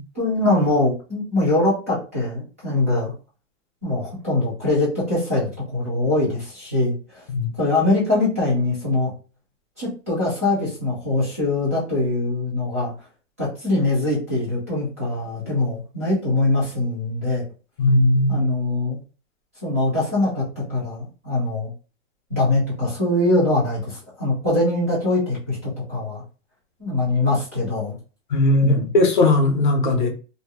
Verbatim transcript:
そんなもう、もうヨーロッパって全部、もうほとんどクレジット決済のところ多いですし、そういうアメリカみたいにそのチップがサービスの報酬だというのががっつり根付いている文化でもないと思いますんで、うん。あの、その出さなかったから、あの、ダメとかそういうのはないです。あの、小銭だけ置いていく人とかは、まあ、いますけど、えーレストランなんかで